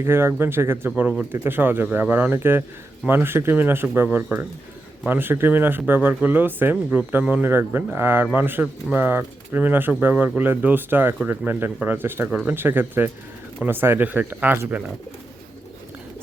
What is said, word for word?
লিখে রাখবেন, সেক্ষেত্রে পরবর্তীতে সহজ হবে। আবার অনেকে মানুষের কৃমিনাশক ব্যবহার করেন, মানুষের কৃমিনাশক ব্যবহার করলেও সেম গ্রুপটা মনে রাখবেন। আর মানুষের কৃমিনাশক ব্যবহার করলে ডোজটা অ্যাকুরেট মেনটেন করার চেষ্টা করবেন, সেক্ষেত্রে কোনো সাইড এফেক্ট আসবে না।